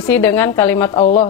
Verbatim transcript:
dengan kalimat Allah